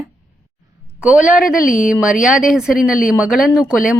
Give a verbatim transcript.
ಕೋಲಾರದಲ್ಲಿ ಮರ್ಯಾದೆ ಹೆಸರಿನಲ್ಲಿ ಮಗಳನ್ನು ಕೊಲೆ